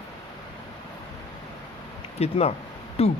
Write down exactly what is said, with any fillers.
कितना, टू।